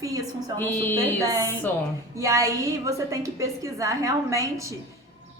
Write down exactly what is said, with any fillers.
F I As funcionam Isso. super bem. E aí você tem que pesquisar realmente